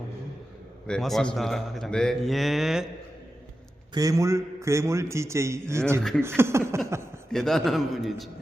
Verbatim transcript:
네, 고맙습니다. 고맙습니다. 회장님. 네. 예. 괴물 괴물 디제이 이진. 대단한 분이지.